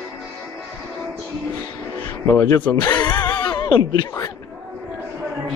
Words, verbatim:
Молодец, Андрюха.